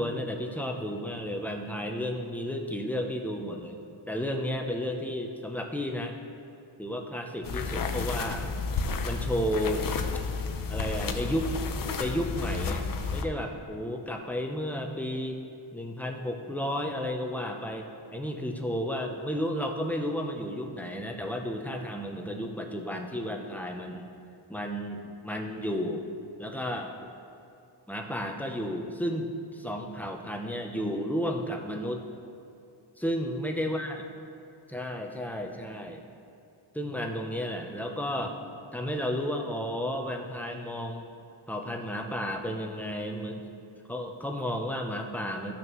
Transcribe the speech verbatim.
นั่นแต่พี่ชอบดูมากเลยแวมไพร์เรื่องมีเรื่องกี่เรื่องพี่ดูหมดเลยแต่เรื่องนี้เป็นเรื่องที่สำหรับพี่นะถือว่าคลาสสิกที่สุดเพราะว่ามันโชว์อะไรอะในยุคในยุคใหม่ไม่ใช่แบบโอ้กลับไปเมื่อปีหนึ่งพันหกร้อยอะไรก็ว่าไปไอ้นี่คือโชว์ว่าไม่รู้เราก็ไม่รู้ว่ามันอยู่ยุคไหนนะแต่ว่าดูท่าทางมันเหมือนกับยุคปัจจุบันที่แวมไพร์มันมันมันอยู่แล้วก็หมาป่าก็อยู่ซึ่งสองเผ่าพันธุ์เนี่ยอยู่ร่วมกับมนุษย์ซึ่งไม่ได้ว่าใช่ใช่ใช่ซึ่งมันตรงนี้แหละแล้วก็ทำให้เรารู้ว่าอ๋อแวมไพร์มองเผ่าพันธุ์หมาป่าเป็นยังไงเหมือนเขาเขามองว่าหมาป่ามัน